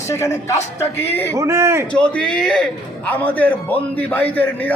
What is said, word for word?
সেখানে কাজটা কি? যদি আমাদের বন্দী ভাইদের